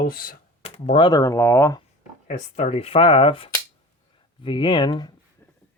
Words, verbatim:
brother-in-law is thirty-five. V N